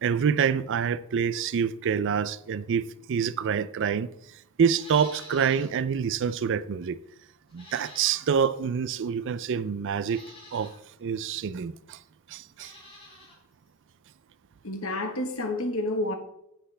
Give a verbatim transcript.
Every time I play Shiv Kailash and he is cry, crying, he stops crying and he listens to that music. That's the means you can say magic of his singing. That is something, you know what?